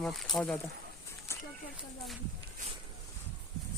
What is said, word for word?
मत खाओ ज्यादा।